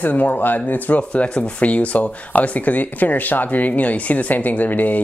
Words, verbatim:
This is more, uh, it's real flexible for you. So obviously, because if you're in your shop, you're, you know, you see the same things every day.